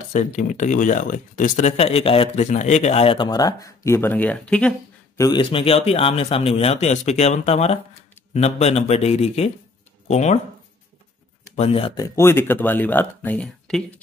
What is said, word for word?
Centimetre की भुजा हो गई। तो इस तरह का एक आयत रचना, एक आयत हमारा ये बन गया। ठीक है, क्योंकि इसमें क्या होती है, आमने सामने भुजाएं होती है, इस पे क्या बनता है हमारा नब्बे नब्बे डिग्री के कोण बन जाते हैं, कोई दिक्कत वाली बात नहीं है। ठीक है।